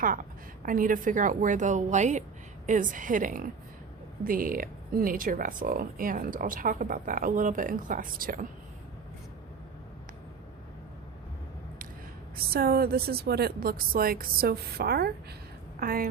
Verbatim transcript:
top. I need to figure out where the light is hitting the nature vessel, and I'll talk about that a little bit in class too. So this is what it looks like so far. I'm